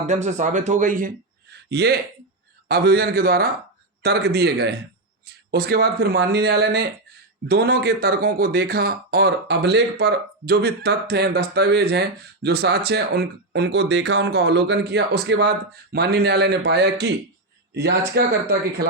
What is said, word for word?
माध्यम से साबित हो गई है। ये अभियोजन के द्वारा तर्क दिए गए हैं। उसके बाद फिर माननीय न्यायालय ने दोनों के तर्कों को देखा और अभिलेख पर जो भी तथ्य हैं, दस्तावेज हैं, जो साक्ष्य हैं, उन उनको देखा, उनका अवलोकन किया। उसके बाद माननीय न्यायालय ने पाया कि याचिकाकर्ता के खिलाफ